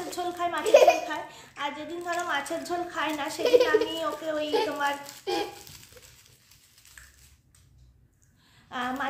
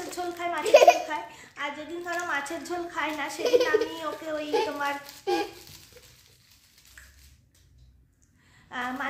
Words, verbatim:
ঝোল খায়, মাছের ঝোল খায়। আর যেদিন ধরো মাছের ঝোল খায় না সেদিন আমি ওকে ওই তোমার